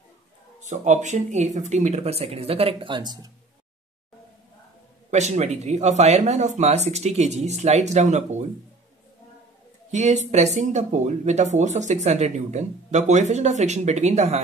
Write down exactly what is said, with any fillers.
So option A, fifty meters per second is the correct answer. Question twenty-three. A fireman of mass sixty kilograms slides down a pole. He is pressing the pole with a force of six hundred newton. The coefficient of friction between the hands